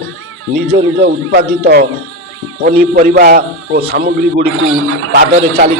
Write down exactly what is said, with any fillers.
निज निज उत्पादित पनीपरिबा और सामग्री गुड़ी को पादरे चली